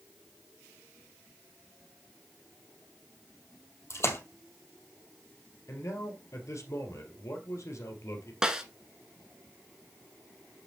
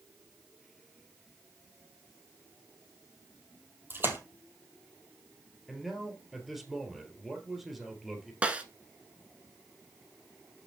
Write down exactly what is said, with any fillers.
And now, at this moment, what was his outlook?